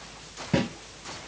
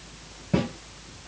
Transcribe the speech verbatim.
(no speech)